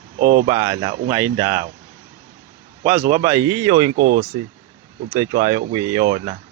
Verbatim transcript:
obala ungayindawo. Kwaze kwaba yiyo inkosi uCetshwayo okuyiyona